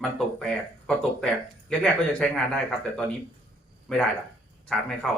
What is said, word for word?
มันตกแตกก็ตกแตกแรกๆก็ยังใช้งานได้ครับแต่ตอนนี้ไม่ได้ละชาร์จไม่เข้า